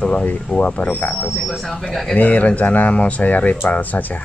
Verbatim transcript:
warahmatullahi wabarakatuh. Ini rencana mau saya rival saja.